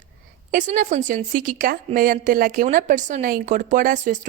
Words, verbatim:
Es una función psíquica mediante la que una persona incorpora a su estructura